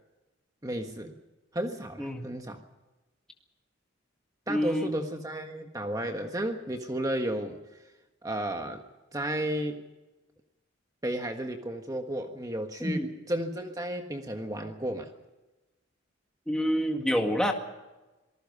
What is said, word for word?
美食很少啦，嗯很少。大多数都嗯是在岛外的。像你除了有呃在北海这里工作过，你有嗯去真正在槟城玩过吗？嗯，有啦。